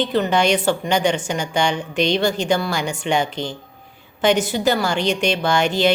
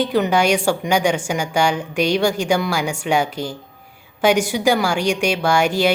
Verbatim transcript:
ക്കുണ്ടായ സ്വപ്ന ദർശനത്താൽ ദൈവഹിതം മനസ്സിലാക്കി പരിശുദ്ധ മറിയത്തെ ഭാര്യയായി